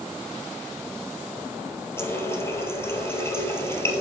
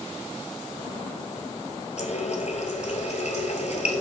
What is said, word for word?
(no speech)